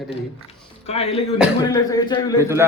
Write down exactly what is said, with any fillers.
काय तुला